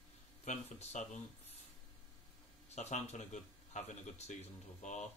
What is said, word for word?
Brentford seventh. Southampton are good, having a good season so far.